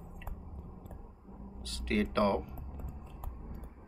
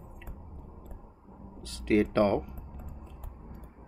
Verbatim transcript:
state of